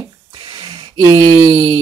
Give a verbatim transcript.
Y